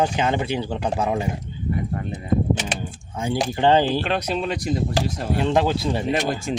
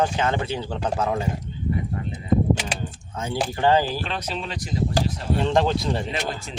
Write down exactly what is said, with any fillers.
Scan పెట్టి చేయించుకోవాలి, పర్వాలేదు. పర్లేదు. అందుకే ఇక్కడ ఇక్కడ సింబల్ వచ్చింది, ఇప్పుడు చూసాం, ఇందాక వచ్చింది, అది ఇందాక వచ్చింది.